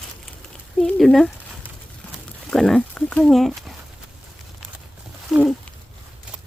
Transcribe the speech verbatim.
นี่ดูนะก่อนนะค่อยๆแงะนี่